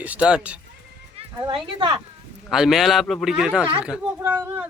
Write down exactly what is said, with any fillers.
Start. அது வாங்கிதா. அது மேல ஆப்ல பிடிக்கிறதா வச்சிருக்கேன்.